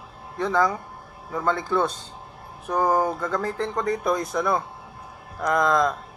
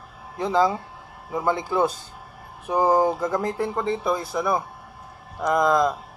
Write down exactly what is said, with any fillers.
yun ang normally close. So gagamitin ko dito is ano, uh,